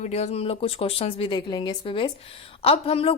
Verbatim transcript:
Videos में हम लोग कुछ क्वेश्चंस भी देख लेंगे इस पे बेस। अब हम लोग